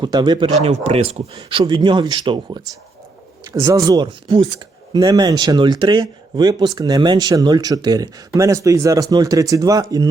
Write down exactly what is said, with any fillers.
кута випередження вприску, щоб від нього відштовхуватися. Зазор, впуск не менше нуль цілих три, випуск не менше нуль цілих чотири. У мене стоїть зараз нуль цілих тридцять два і